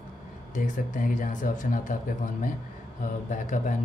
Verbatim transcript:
देख सकते हैं कि जहाँ से ऑप्शन आता है आपके फ़ोन में बैकअप एंड